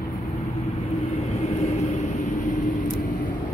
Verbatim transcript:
(no speech)